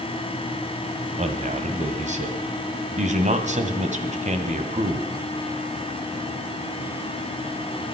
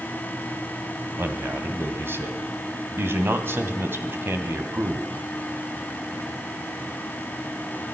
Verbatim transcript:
Undoubtedly, he said, these are not sentiments which can be approved.